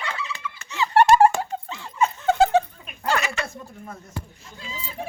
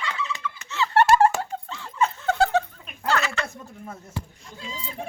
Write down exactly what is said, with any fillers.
मला